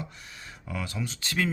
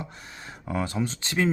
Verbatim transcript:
어, 점수 칩입니다.